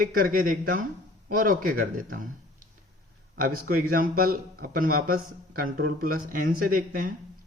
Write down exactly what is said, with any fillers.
Check करके देखता हूं और ओके कर देता हूं। अब इसको एग्जाम्पल अपन वापस कंट्रोल प्लस एन से देखते हैं।